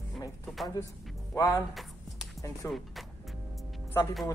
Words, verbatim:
make two punches. One and two. Some people would